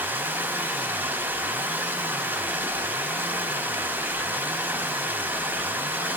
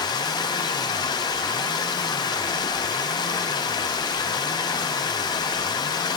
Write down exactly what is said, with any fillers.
(no speech)